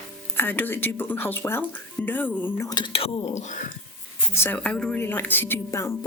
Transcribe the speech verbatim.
Uh, does it do buttonholes well? No, not at all. So I would really like to do bound